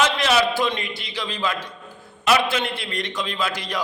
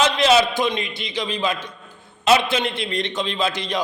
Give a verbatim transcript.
অর্থনীতি কবি বাটি অর্থনীতিবিদ কবি বাটি যাও।